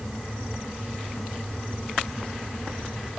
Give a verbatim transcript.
(no speech)